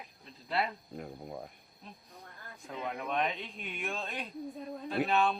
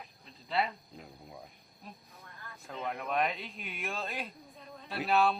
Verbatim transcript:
Betul tak? Ya, apa? Sarwan awak ih iya ih. Tanam